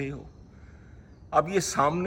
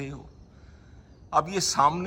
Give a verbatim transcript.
हो। अब ये सामने